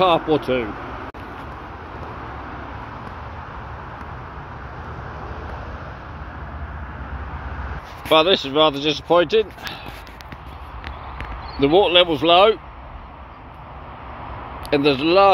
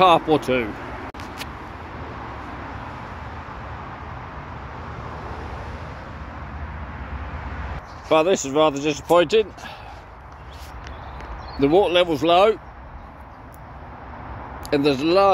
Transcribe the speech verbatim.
carp or two. But this is rather disappointing. The water level's low, and there's a large